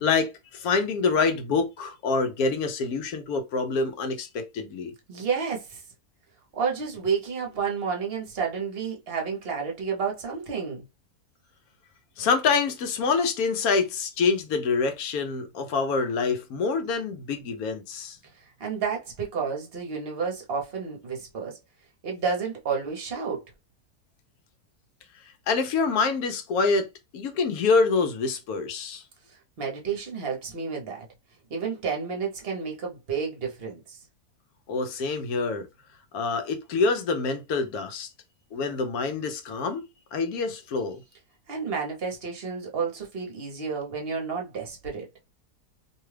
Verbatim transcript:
like finding the right book or getting a solution to a problem unexpectedly. Yes. Or just waking up one morning and suddenly having clarity about something. Sometimes the smallest insights change the direction of our life more than big events. And that's because the universe often whispers. It doesn't always shout. And if your mind is quiet, you can hear those whispers. Meditation helps me with that. Even ten minutes can make a big difference. Oh, same here. Uh, it clears the mental dust. When the mind is calm, ideas flow. And manifestations also feel easier when you're not desperate.